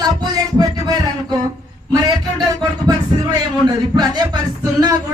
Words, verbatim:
తప్పులు చేసి పెట్టిపోయారు అనుకో, మరి ఎట్లుంటది కొడుకు పరిస్థితి కూడా ఏముండదు. ఇప్పుడు అదే పరిస్థితి ఉన్నా కూడా